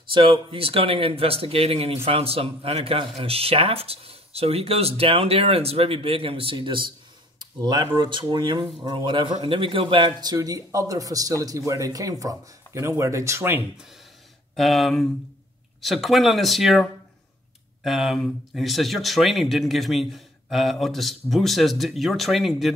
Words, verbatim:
So he's going and investigating, and he found some kind of a shaft. So he goes down there, and it's very big, and we see this laboratorium or whatever. And then we go back to the other facility where they came from, you know, where they train. Um, so Quinlan is here, um, and he says, your training didn't give me, uh, or this Wu says, your training didn't